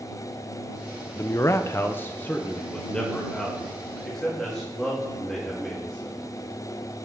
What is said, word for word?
The Murat house certainly was never a palace, except as love may have made it so.